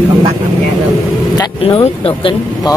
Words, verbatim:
công tắc nằm nhà luôn, cách nước đồ kính bộ